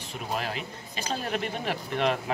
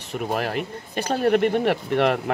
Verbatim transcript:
सुरु भयो है। यसलाई लिएर विभिन्न